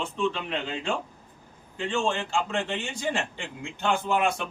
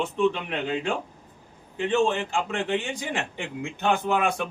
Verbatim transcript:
વસ્તુ તમને કહી દઉં કે જો એક આપણે કહીએ છીએ ને એક મીઠાશ વાળા